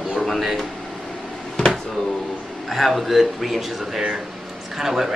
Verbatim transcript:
bored one day. So I have a good three inches of hair. It's kind of wet right